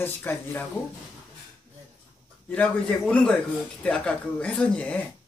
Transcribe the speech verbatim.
다섯 시까지 일하고 일하고 이제 오는 거예요. 그 그때 아까 그 혜선이에